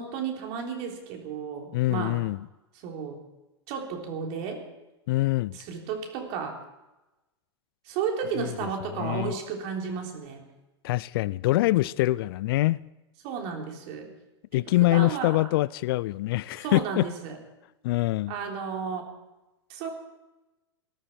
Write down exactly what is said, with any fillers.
本当にたまにですけど、うんまあ、そう、ちょっと遠出うんするときとか、そういう時のスタバとかは美味しく感じますね。確かにドライブしてるからね。そうなんです。駅前のスタバとは違うよね。そうなんです。うん、あのそ